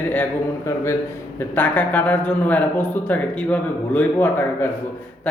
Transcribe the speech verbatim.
এগো মনে করবেন টাকা কাটার জন্য এরা প্রস্তুত থাকে, কিভাবে ভুল হইব আর টাকা কাটবো।